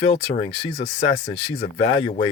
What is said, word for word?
filtering, she's assessing, she's evaluating